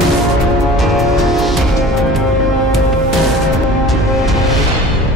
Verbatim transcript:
(no speech)